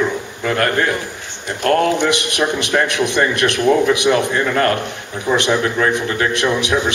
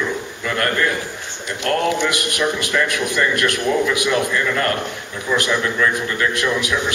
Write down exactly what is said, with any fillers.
But I did. And all this circumstantial thing just wove itself in and out. And of course, I've been grateful to Dick Jones ever